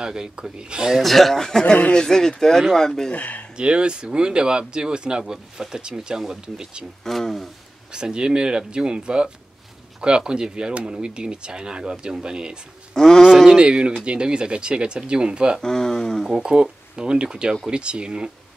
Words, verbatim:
ariko biri bimeze bitoya ni wa mbere jewe sibundi ababye bose ntabwo bafata kimwe cyangwa babyumve kimwe gusa ngiye merera byumva kwa konje vi ari umuntu w'idini cyane ntabwo babyumva neza gusa nyine ibintu bigenda biza gace gace byumva kuko ubundi kujya gukora ikintu